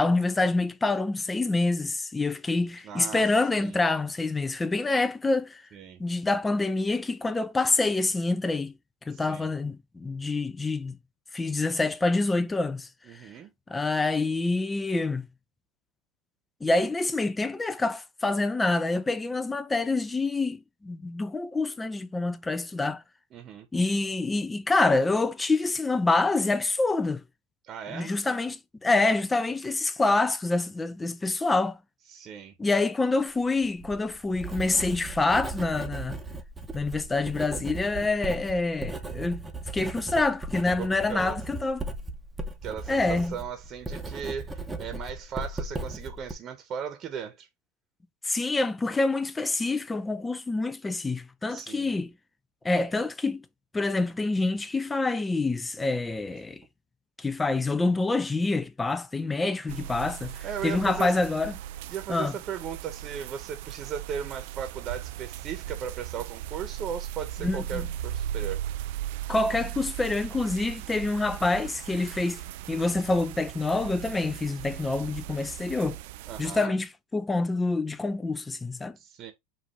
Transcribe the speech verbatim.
a universidade meio que parou uns seis meses. E eu fiquei Ah, esperando sim, entrar uns seis meses. Foi bem na época sim, de, da pandemia que quando eu passei, assim, entrei. Que eu sim. tava de, de fiz dezessete para dezoito anos. Uhum. Aí. E aí, nesse meio tempo, eu não ia ficar fazendo nada. Aí eu peguei umas matérias de, do concurso, né, de diplomata para estudar. Uhum. E, e, e, cara, eu obtive, assim, uma base absurda. Ah, é? Justamente, é, justamente desses clássicos, dessa- desse, desse pessoal. Sim. E aí, quando eu fui, quando eu fui, comecei de fato na, na, na Universidade de Brasília, é, é, eu fiquei frustrado, porque não era, Ficou não com era aquela, nada do que eu tava. aquela É, sensação assim de que é mais fácil você conseguir o conhecimento fora do que dentro. sim, é porque é muito específico, é um concurso muito específico. Tanto Sim. que, é, tanto que, por exemplo, tem gente que faz, é, que faz odontologia, que passa, tem médico que passa. É, eu Teve ia um fazer, rapaz agora. ia fazer essa Ah, pergunta se você precisa ter uma faculdade específica para prestar o concurso ou se pode ser qualquer curso superior. qualquer curso superior, inclusive, teve um rapaz que ele fez. E você falou do tecnólogo, eu também fiz um tecnólogo de comércio exterior. Aham. Justamente por conta do, de concurso, assim, sabe? Sim.